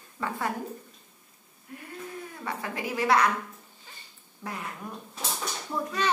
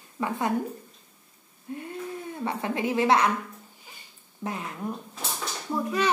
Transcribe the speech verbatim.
Bạn Phấn. À, bạn Phấn phải đi với bạn. Bảng một hai.